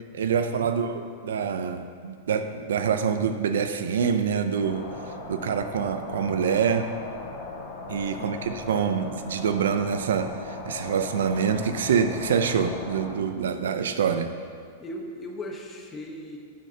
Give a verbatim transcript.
Ele vai falar do, da, da, da relação do B D S M, né? Do, do cara com a, com a mulher e como é que eles vão se desdobrando nessa, nesse relacionamento. O que, que, você, o que você achou do, do, da, da história? Eu, eu achei